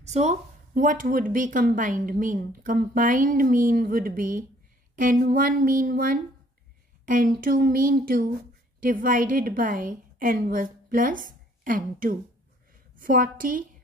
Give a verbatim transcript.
So what would be combined mean? Combined mean would be N one mean one, N two mean two divided by N one plus N two. forty